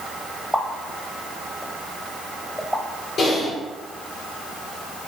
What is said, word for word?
(no speech)